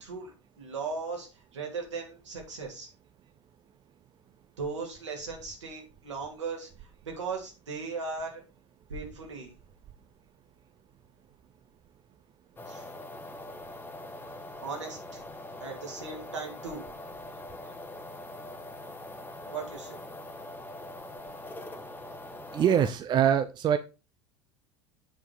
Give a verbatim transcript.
through loss rather than success. Those lessons take longer because they are painfully honest at the same time too. What you say? Yes, uh, so I